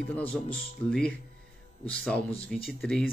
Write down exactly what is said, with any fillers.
Então nós vamos ler os Salmos vinte e três